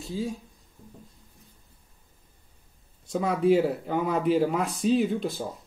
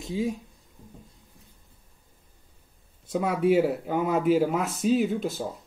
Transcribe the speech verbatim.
Aqui. Essa madeira é uma madeira macia, viu, pessoal?